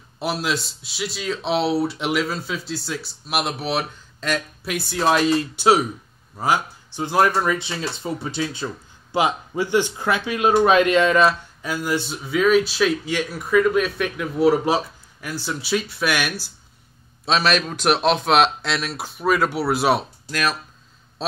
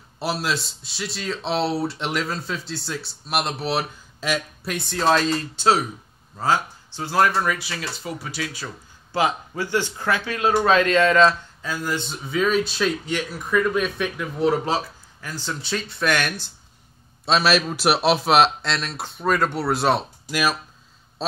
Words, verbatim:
on this shitty old eleven fifty-six motherboard at P C I E two, right? So it's not even reaching its full potential. But with this crappy little radiator and this very cheap yet incredibly effective water block and some cheap fans, I'm able to offer an incredible result. Now,